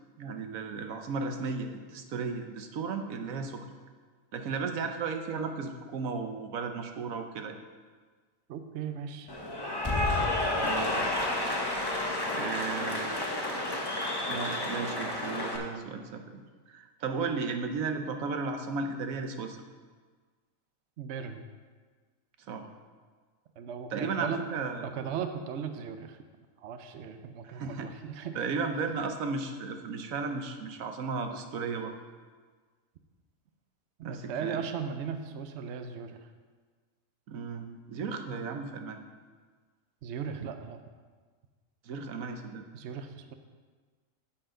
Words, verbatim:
يعني ال- ال- العاصمة الرسمية الدستورية دستورا اللي هي سوكري. لكن لاباس دي عارف اللي هو ايه، فيها مركز الحكومة وبلد مشهورة وكده يعني. اوكي ماشي. آه، ماشي. ده سؤال سهل برضه. طب قول لي المدينة اللي بتعتبر العاصمة الإدارية لسويسرا. بيرن. صح. لو كانت تقريبا على غلط، فكرة، لو كانت غلط كنت اقول لك زيورخ، معرفش هما كانوا هما دول. تقريبا بيرن أصلا مش في مش فعلا مش مش عاصمة دستورية برضه. نفس بتهيألي الكلام. اشهر مدينة في سويسرا اللي هي زيورخ. مم. زيورخ يا عم في ألمانيا. زيورخ لا. زيورخ ألمانيا صدق. زيورخ في سويسرا.